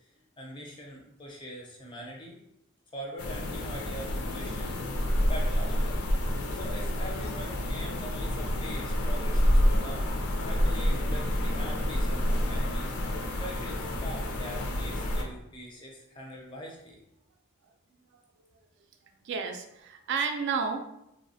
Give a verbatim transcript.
Ambition pushes humanity forward and new ideas, innovations guide the onward. So if everyone aims only for peace, progress will slow down. I believe that beyond peace and prosperity, poetry is a form that leads to peace if handled wisely. Yes, and now